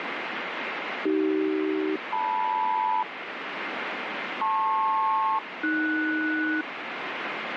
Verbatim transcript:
(no speech)